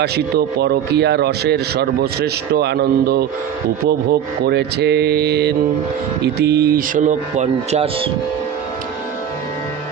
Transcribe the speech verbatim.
প্রকাশিত পরকীয়া রসের সর্বশ্রেষ্ঠ আনন্দ উপভোগ করেছেন। ইতি শ্লোক পঞ্চাশ।